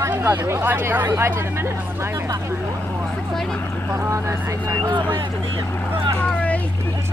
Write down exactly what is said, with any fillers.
I did, I did a minute on my